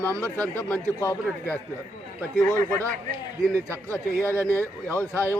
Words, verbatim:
Members అంతా మంచి cooperate చేస్తున్నారు. ప్రతి వాళ్ళు కూడా దీన్ని చక్కగా చేయాలనే వ్యవసాయం